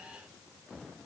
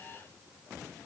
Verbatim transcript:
(no speech)